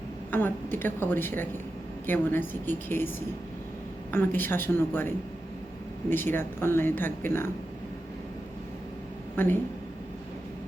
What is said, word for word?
আমার প্রতিটা খবরই সে রাখে, কেমন আছি, কি খেয়েছি, আমাকে শাসনও করে, বেশি রাত অনলাইনে থাকবে না, মানে